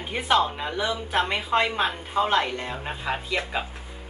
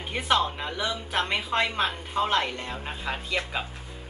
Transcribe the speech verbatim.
ที่สองนะเริ่มจะไม่ค่อยมันเท่าไหร่แล้วนะคะเทียบกับ